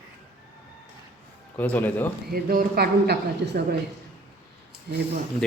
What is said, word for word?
कसं चालू आहे? हे दोर काढून टाकायचे सगळे. हे बघ.